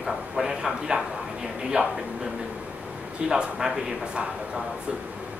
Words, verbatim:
กับวัฒนธรรมที่หลากหลายเนี่ยนิวยอร์กเป็นเมืองหนึ่งที่เราสามารถไปเรียนภาษาแล้วก็ฝึก